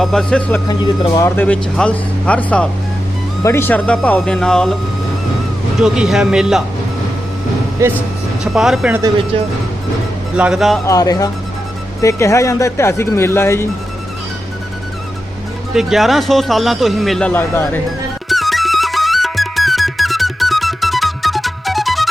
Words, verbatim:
ਬਾਬਾ ਸਿਰ ਸੁਲੱਖਣ ਜੀ ਦੇ ਦਰਬਾਰ ਦੇ ਵਿੱਚ ਹਰ ਹਰ ਸਾਲ ਬੜੀ ਸ਼ਰਧਾ ਭਾਵ ਦੇ ਨਾਲ ਜੋ ਕਿ ਹੈ ਮੇਲਾ ਇਸ ਛਪਾਰ ਪਿੰਡ ਦੇ ਵਿੱਚ ਲੱਗਦਾ ਆ ਰਿਹਾ ਤੇ ਕਿਹਾ ਜਾਂਦਾ ਇਤਿਹਾਸਿਕ ਮੇਲਾ ਹੈ ਜੀ ਤੇ ਗਿਆਰਾਂ ਸੌ ਸਾਲਾਂ ਤੋਂ ਹੀ ਮੇਲਾ ਲੱਗਦਾ ਆ ਰਿਹਾ।